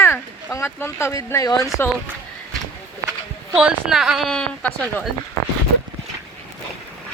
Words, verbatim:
Pangatlong tawid na yon. So, falls na ang kasunod.